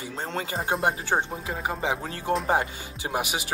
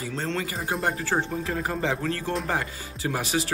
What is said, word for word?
Man, when can I come back to church? When can I come back? When are you going back? To my sister